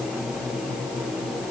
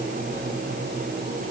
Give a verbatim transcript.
(no speech)